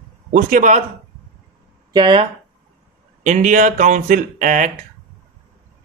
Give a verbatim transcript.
उसके बाद क्या आया, इंडिया काउंसिल एक्ट